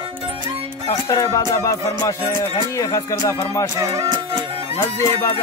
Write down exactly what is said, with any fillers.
अख्तर बाज़ आबाद फरमाश है, गनी खास करदा फरमाश है, नज़्ज़े बाज़